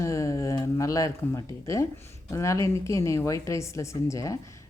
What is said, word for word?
நல்லா இருக்க மாட்டேங்குது. அதனால் இன்றைக்கி நீ ஒயிட் ரைஸில் செஞ்சேன்.